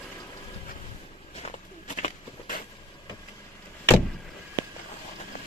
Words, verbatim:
(no speech)